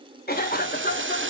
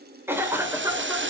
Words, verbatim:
(no speech)